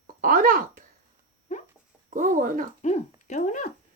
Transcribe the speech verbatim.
On up. Hmm? Going up. Mm, going up.